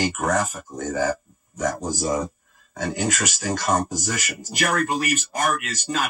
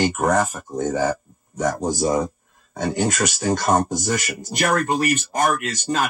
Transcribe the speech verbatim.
graphically, that that was a an interesting composition. Jerry believes art is not